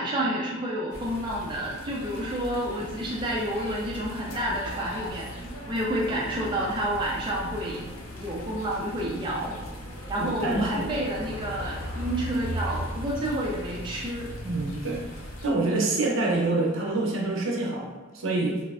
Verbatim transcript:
上也是会有风浪的，就比如说我即使在游轮这种很大的船里面，我也会感受到它晚上会有风浪会摇，然后我还备了那个晕车药，不过最后也没吃。嗯，对。但我觉得现代的游轮它的路线都是设计好，所以